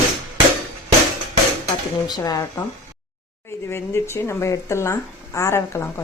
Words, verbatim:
பத்து நிமிஷம் வேகட்டும். இது வெந்துடுச்சு, நம்ம எடுத்துடலாம், ஆற வைக்கலாம்.